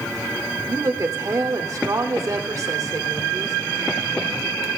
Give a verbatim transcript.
You look as hale and strong as ever, says Sidney.